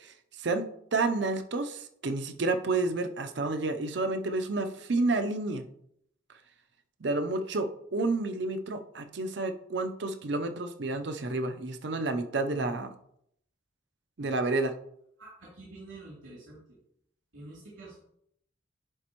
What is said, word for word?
Sean tan altos que ni siquiera puedes ver hasta dónde llega y solamente ves una fina línea. De a lo mucho un milímetro a quién sabe cuántos kilómetros mirando hacia arriba y estando en la mitad de la, de la vereda. Ah, aquí viene lo interesante. En este caso,